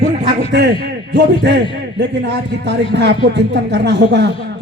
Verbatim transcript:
ठाकुर थे, जो भी थे, लेकिन आज की तारीख में आपको चिंतन करना होगा।